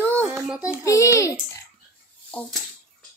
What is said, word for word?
মাথায়